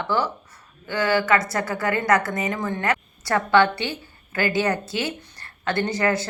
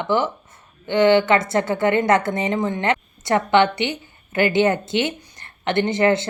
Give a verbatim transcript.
അപ്പോൾ കടച്ചക്ക കറി ഉണ്ടാക്കുന്നതിന് മുന്നേ ചപ്പാത്തി റെഡിയാക്കി. അതിനുശേഷം